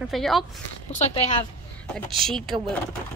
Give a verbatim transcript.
Figure. Oh, looks like they have a Chica with